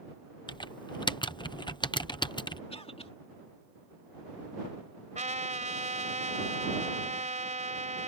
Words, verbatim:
(no speech)